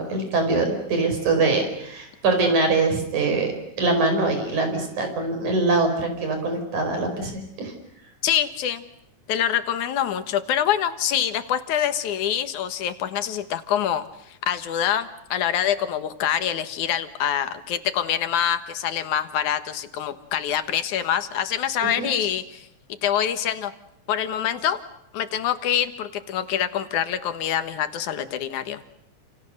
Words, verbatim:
el cambio dirías tú de coordinar este, la mano y la vista con la otra que va conectada a la P C? Sí, sí, te lo recomiendo mucho. Pero bueno, si después te decidís o si después necesitas como ayuda a la hora de como buscar y elegir al- a, qué te conviene más, qué sale más barato, así como calidad-precio y demás, haceme saber y, y te voy diciendo. Por el momento me tengo que ir porque tengo que ir a comprarle comida a mis gatos al veterinario.